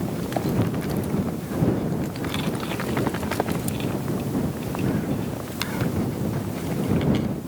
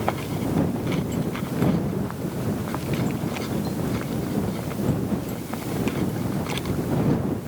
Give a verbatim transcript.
(no speech)